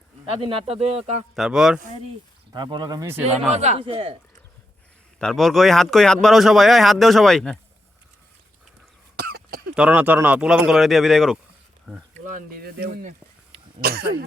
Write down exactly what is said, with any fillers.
দাদি নাটটা দে কা তারপর তারপর লগা মিছে না তারপর কই হাত কই হাত মারো সবাই এই হাত দাও সবাই তরনা তরনা পোলাপন কলরে দিয়ে বিদায় করুক পোলাপন দিয়ে দেও